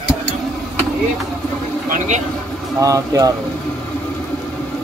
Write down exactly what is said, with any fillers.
बन गए? हाँ तैयार हो।